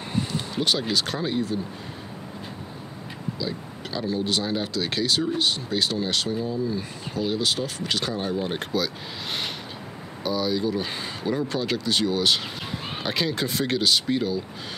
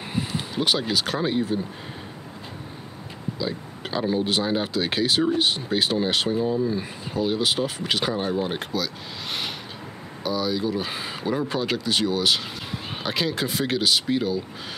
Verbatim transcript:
Looks like it's kind of even, like, I don't know, designed after the K-Series, based on that swing arm and all the other stuff, which is kind of ironic. But uh, you go to whatever project is yours. I can't configure the speedo